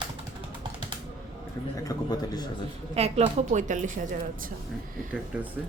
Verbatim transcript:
এক লক্ষ পঁয়তাল্লিশ হাজার। এক লক্ষ পঁয়তাল্লিশ হাজার। আচ্ছা, এটা একটা আছে